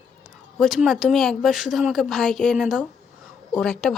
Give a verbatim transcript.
বলছে মা তুমি একবার শুধু আমাকে ভাইকে এনে দাও, ওর একটা